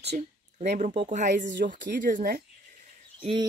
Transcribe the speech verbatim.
Lembra um pouco raízes de orquídeas, né? E